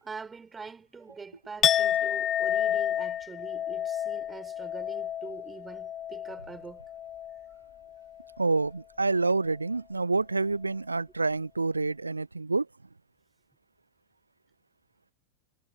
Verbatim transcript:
I've been trying to get back into reading actually. It's seen as struggling to even pick up a book. Oh, I love reading. Now, what have you been uh, trying to read? Anything good?